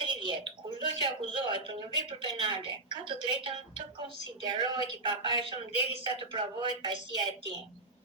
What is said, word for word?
Привет, cu lucia cu zotë, në vepër penale, ka të drejtën të konsiderohet i papajshëm derisa të provohet pajësia e tij.